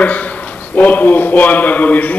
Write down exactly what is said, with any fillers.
όπου ο ανταγωνισμός